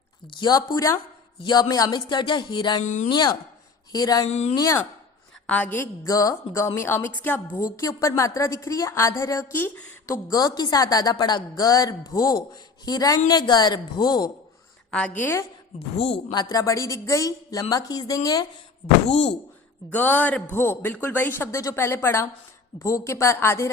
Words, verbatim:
य पूरा, य में अमित कर दिया हिरण्य, हिरण्य। आगे ग, ग में अमिक्स क्या, भो के ऊपर मात्रा दिख रही है आधा र की, तो ग के साथ आधा पड़ा गर्भो, हिरण्य गर्भो। आगे भू, मात्रा बड़ी दिख गई, लंबा खींच देंगे, भू गर्भो, बिल्कुल वही शब्द जो पहले पढ़ा, भो के पर आधे